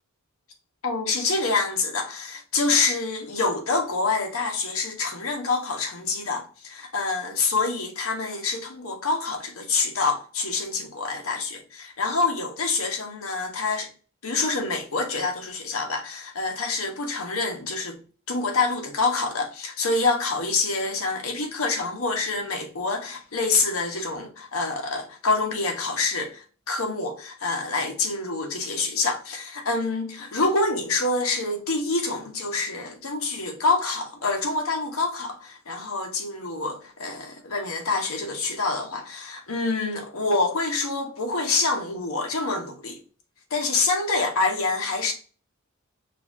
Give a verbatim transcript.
嗯，是这个样子的，就是有的国外的大学是承认高考成绩的，呃，所以他们是通过高考这个渠道去申请国外的大学。然后有的学生呢，他是比如说是美国绝大多数学校吧，呃，他是不承认就是中国大陆的高考的，所以要考一些像 A P 课程或者是美国类似的这种呃高中毕业考试科目，呃，来进入这些学校。嗯，如果你说的是第一种，就是根据高考，呃，中国大陆高考，然后进入呃外面的大学这个渠道的话，嗯，我会说不会像我这么努力，但是相对而言还是。